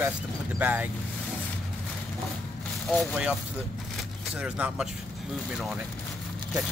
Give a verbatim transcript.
best to put the bag all the way up to the, so there's not much movement on it.